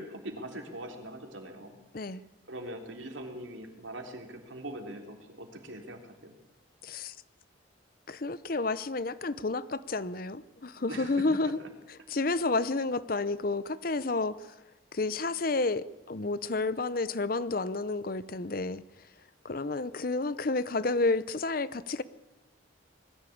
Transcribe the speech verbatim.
커피 맛을 좋아하신다 하셨잖아요. 네. 그러면 그 유지성님이 말하신 그 방법에 대해서 혹시 어떻게 생각하세요? 그렇게 마시면 약간 돈 아깝지 않나요? 집에서 마시는 것도 아니고 카페에서 그 샷에 뭐 절반의 절반도 안 나는 거일 텐데 그러면 그만큼의 가격을 투자할 가치가